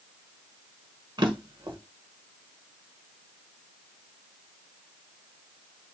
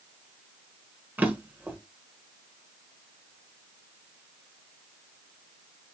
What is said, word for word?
(no speech)